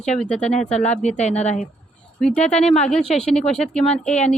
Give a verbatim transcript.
विद्यार्थ्यांना ह्याचा लाभ घेता येणार आहे। विद्यार्थ्यांनी मागील शैक्षणिक वर्षात किमान ए आणि